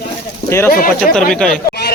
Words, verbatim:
तेरह सौ पचहत्तर बिका है।